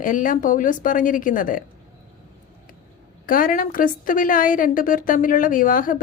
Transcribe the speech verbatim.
എല്ലാം പൗലോസ് പറഞ്ഞിരിക്കുന്നത്. കാരണം ക്രിസ്തുവിലായ രണ്ടുപേർ തമ്മിലുള്ള വിവാഹ